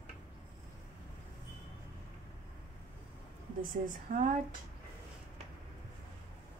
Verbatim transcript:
This is heart.